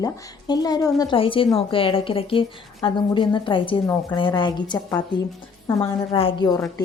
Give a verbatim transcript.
എല്ലാവരും ഒന്ന് ട്രൈ ചെയ്ത് നോക്കുക. ഇടയ്ക്കിടയ്ക്ക് അതും കൂടി ഒന്ന് ട്രൈ ചെയ്ത് നോക്കണേ. റാഗി ചപ്പാത്തിയും നമ്മൾ അങ്ങനെ റാഗി ഉറട്ടി